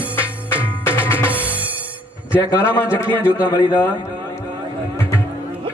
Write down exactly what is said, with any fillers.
जयकारा मां जगदियां जोतां वाली दा